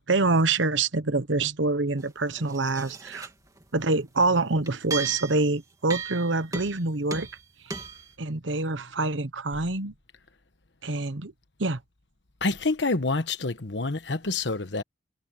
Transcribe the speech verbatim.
they all share a snippet of their story and their personal lives, but they all are on the force. So they go through, I believe, New York, and they are fighting crime. And yeah. I think I watched like one episode of that.